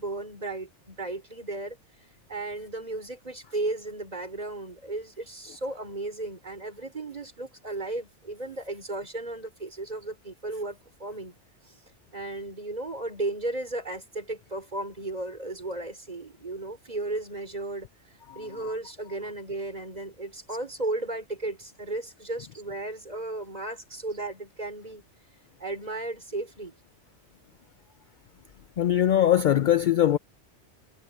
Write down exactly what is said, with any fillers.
burn bright brightly there, and the music which plays in the background is it's so amazing, and everything just looks alive, even the exhaustion on the faces of the people who are performing. And you know, a danger is a aesthetic performed here, is what I see. You know, fear is measured, rehearsed again and again, and then it's all sold by tickets. Risk just wears a mask so that it can be admired safely. And you know, a circus is a